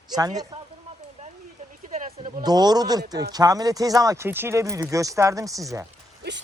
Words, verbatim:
Sen de... Ben miydim? İki tanesini bulamadım. Doğrudur. Kamile teyze ama keçiyle büyüdü. Gösterdim size.